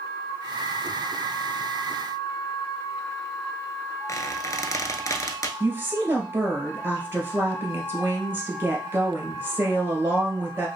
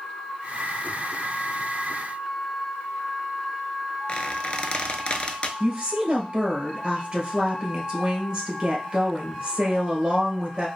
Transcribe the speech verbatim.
You've seen a bird, after flapping its wings to get going, sail along with that